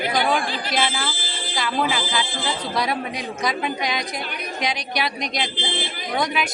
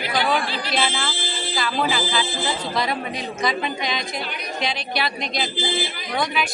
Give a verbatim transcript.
કરોડ રૂપિયાના કામોના ખાતમુહૂર્ત શુભારંભ અને લોકાર્પણ થયા છે ત્યારે ક્યાંક ને ક્યાંક વડોદરા